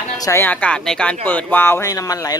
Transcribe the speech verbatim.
ใช้อากาศในการเปิดวาล์วให้น้ำมันไหล